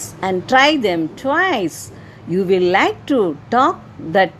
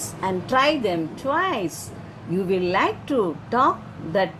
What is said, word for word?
and try them twice. You will like to talk that